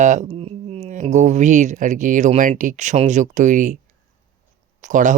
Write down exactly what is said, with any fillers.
গভীর আর কি রোম্যান্টিক সংযোগ তৈরি করা